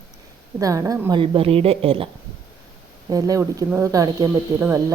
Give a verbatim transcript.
ഇതാണ് മൾബറിയുടെ ഇല. ഇല ഒടിക്കുന്നത് കാണിക്കാൻ പറ്റില്ല, നല്ല